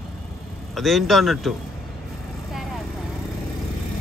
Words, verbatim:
అదేంటో అన్నట్టు.